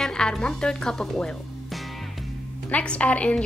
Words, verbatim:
and add one third cup of oil. Next, add in